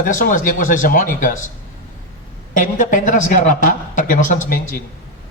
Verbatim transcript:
Són les llengües hegemòniques. Hem d'aprendre a esgarrapar perquè no se'ns mengin.